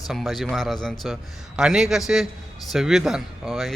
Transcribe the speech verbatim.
संभाजी महाराजांचं अनेक असे संविधान